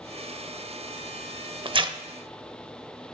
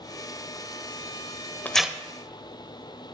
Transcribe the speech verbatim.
(no speech)